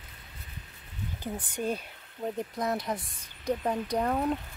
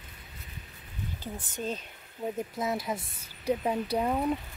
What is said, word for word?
You can see where the plant has bent down